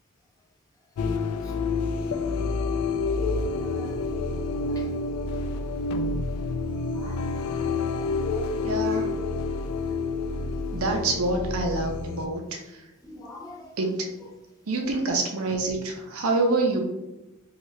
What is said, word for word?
Yeah, that's what I love about it. You can customize it however you